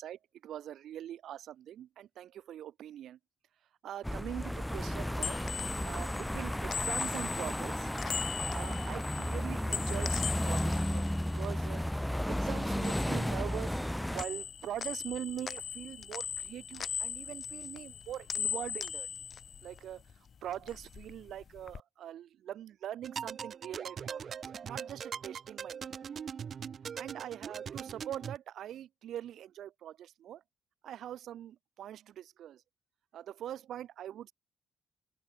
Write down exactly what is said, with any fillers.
side. It was a really awesome thing, and thank you for your opinion. Uh, coming to the question of uh, between exams and progress, uh, I really enjoy progress because uh, exams make me nervous, while projects make me feel more creative and even feel me more involved in that. Like uh, projects feel like uh, uh, learn- learning something real life problem, not just uh, testing my memory. And I have to support that I clearly enjoy projects more. I have some points to discuss. Uh, the first point I would